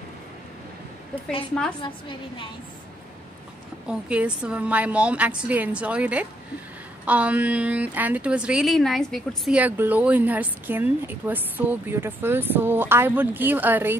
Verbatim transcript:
The face and mask? It was very nice. Okay, so my mom actually enjoyed it. Um, and it was really nice. We could see a glow in her skin. It was so beautiful. So I would give a rating.